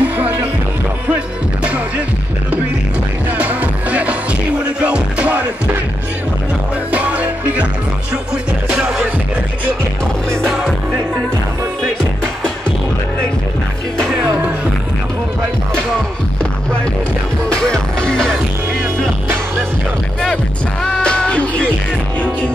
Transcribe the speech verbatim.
She wanna go with the party. She wanna go with the party. We got to shoot quick to the subject. Nigga, nigga, get home and out. Next conversation. Full of nation, I can tell. I'm gonna write my wrongs. I'm writing down for real. Yes, hands up. Let's go. Every time you get, you can.